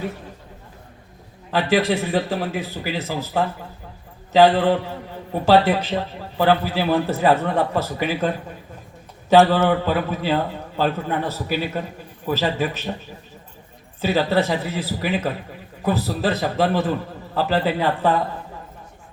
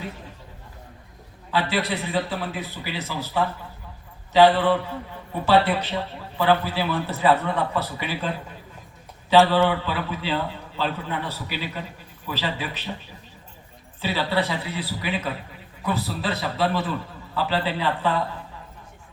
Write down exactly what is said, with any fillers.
अध्यक्ष श्री दत्त मंदिर सुकेने संस्थान, त्याचबरोबर उपाध्यक्ष परमपूज्य महंत श्री अर्जुनाथ आप्पा सुकेनेकर, त्याचबरोबर परमपूज्य वाळकुट नाना सुकेनेकर, कोषाध्यक्ष श्री दत्तराज शास्त्रीजी सुकेनेकर खूप सुंदर शब्दांमधून आपल्याला त्यांनी आत्ता